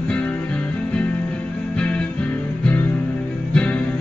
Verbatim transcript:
(no speech)